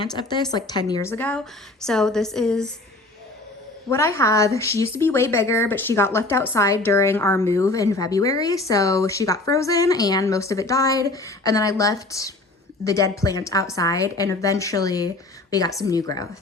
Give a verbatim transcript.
of this like ten years ago. So this is what I have. She used to be way bigger, but she got left outside during our move in February. So she got frozen and most of it died. And then I left the dead plant outside and eventually we got some new growth.